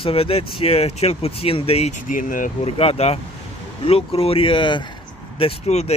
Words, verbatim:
Să vedeți, cel puțin de aici din Hurghada, lucruri destul de